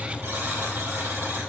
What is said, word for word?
(no speech)